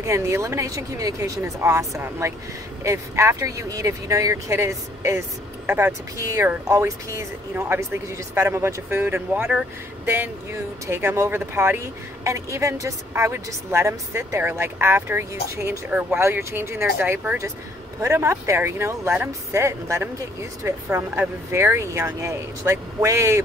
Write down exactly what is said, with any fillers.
Again, the elimination communication is awesome. Like, if after you eat, if you know your kid is is about to pee or always pees, you know, obviously because you just fed them a bunch of food and water, then you take them over the potty. And even just, I would just let them sit there, like after you change, or while you're changing their diaper, just put them up there, you know, let them sit and let them get used to it from a very young age, like way